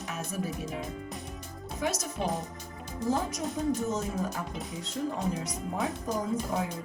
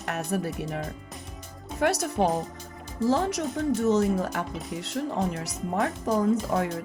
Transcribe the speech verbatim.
as a beginner. First of all, launch Open Duolingo application on your smartphones or your